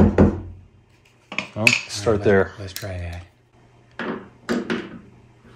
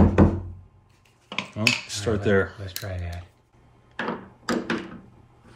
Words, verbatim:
Well, start right, there. Let's try that.